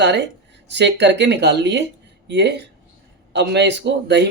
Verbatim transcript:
सारे सेक करके निकाल लिए ये। अब मैं इसको दही